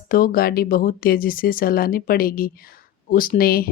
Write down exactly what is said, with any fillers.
तो गाड़ी बहुत तेज़ी से चलानी पड़ेगी। उसने